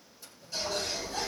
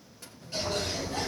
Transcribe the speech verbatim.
(no speech)